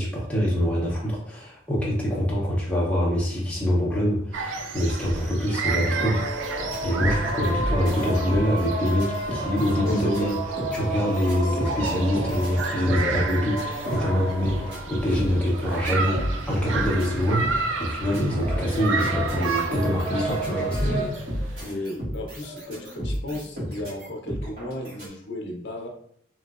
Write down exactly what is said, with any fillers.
supporters, ils en ont rien à foutre. Ok, t'es content quand tu vas avoir un Messi qui signe dans ton club, mais ce qui importe le plus, c'est la victoire. Et moi, je trouve que la victoire est tout en jeu là, avec des mecs qui, au début de l'année, tu regardes les, les spécialistes, les mecs qui les interviewent et tout, notamment mais le P S G ne gagnera jamais incapable d'aller si loin. Au final, ils ont tout cassé, ils ont marqué l'histoire, tu vois. Et en plus, quand tu y penses, il y a encore quelques mois, ils jouaient les barres